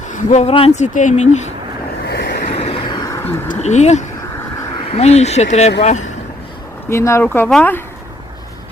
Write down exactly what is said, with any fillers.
бо вранці темінь. І мені ще треба і на рукава,